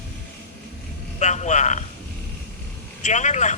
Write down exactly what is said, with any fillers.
bahwa janganlah